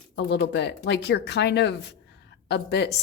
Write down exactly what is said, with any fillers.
a little bit. Like you're kind of a bit